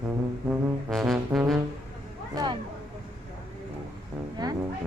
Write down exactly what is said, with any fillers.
Saan? Yan?